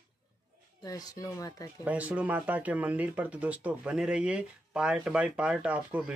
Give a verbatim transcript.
वैष्णो माता के वैष्णो माता के मंदिर पर। तो दोस्तों बने रहिए, पार्ट बाय पार्ट आपको